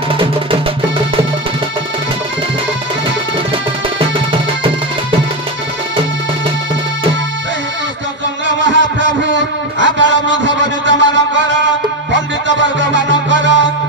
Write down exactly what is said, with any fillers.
महाप्रभु आपण मुख बंदित मानकर पंडित वर्ग मानकर